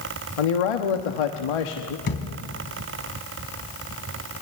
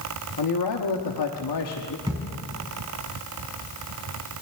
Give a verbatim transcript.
On the arrival at the hut, Jemai should